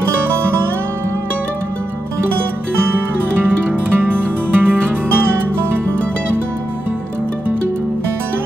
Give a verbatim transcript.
(no speech)